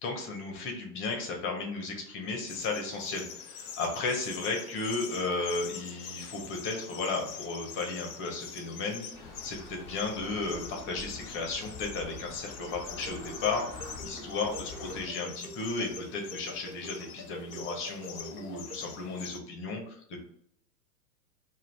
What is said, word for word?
Tant que ça nous fait du bien, que ça permet de nous exprimer, c'est ça l'essentiel. Après, c'est vrai que, heu, il faut peut-être, voilà, pour, heu, pallier un peu à ce phénomène, c'est peut-être bien de, heu, partager ses créations, peut-être avec un cercle rapproché au départ, histoire de se protéger un petit peu et peut-être de chercher déjà des pistes d'amélioration, heu, ou, heu, tout simplement des opinions, de